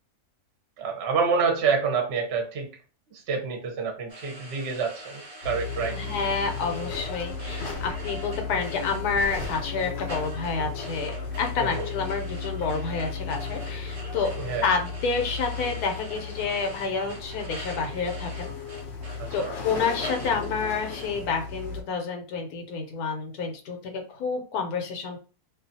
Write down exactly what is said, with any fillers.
আ আমার মনে হচ্ছে এখন আপনি একটা ঠিক স্টেপ নিতেছেন। আপনি ঠিক দিকে যাচ্ছেন। Correct, right. হ্যাঁ, অবশ্যই। আপনি বলতে পারেন যে আমার কাছের একটা বড় ভাই আছে। একটা না হুম, অ্যাকচুয়ালি আমার দুই জন বড় ভাই আছে কাছের। তো হ্যাঁ, তাদের সাথে দেখা গেছে যে ভাইয়া হচ্ছে দেশের বাহিরে থাকেন। তো আচ্ছা। উনার সাথে আমার সেই back in twenty twenty, twenty one, twenty two থেকে খুব কনভারসেশন